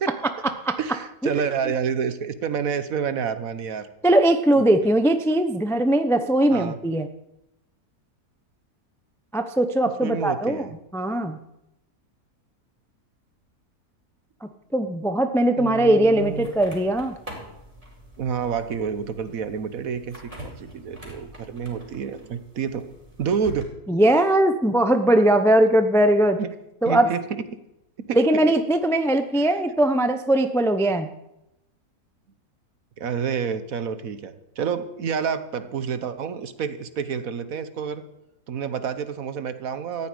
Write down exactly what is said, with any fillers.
चलो यार यार ये तो इस पे इस पे मैंने इस पे मैंने हार मानी यार। चलो एक क्लू देती हूँ, ये चीज घर में रसोई में हाँ। होती है। आप सोचो, अब तो उसमें भी बता दो। होती है। हाँ, अब तो बहुत मैंने तुम्हारा एरिया हम्म, लिमिटेड कर दिया। हाँ बाकी वो वो तो कर दिया लिमिटेड। एक ऐसी कौन सी चीज है जो घर में होती है फटती है तो दूध। यस, बहुत बढ़िया, वेरी गुड वेरी गुड। तो अब लेकिन मैंने इतनी तुम्हें हेल्प की है तो हमारा स्कोर इक्वल हो गया है। अरे चलो ठीक है। चलो ये वाला प- पूछ लेता हूँ, इस पे इस पे खेल कर लेते हैं इसको। अगर तुमने बता दिया तो समोसे मैं खिलाऊंगा, और